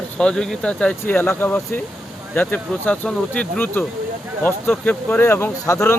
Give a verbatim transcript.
সহযোগিতা চাইছি এলাকাবাসী যাতে প্রশাসন অতি দ্রুত হস্তক্ষেপ করে এবং সাধারণ